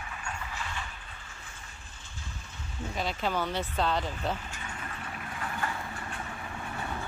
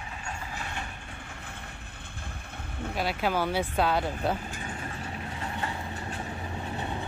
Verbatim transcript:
I'm gonna come on this side of the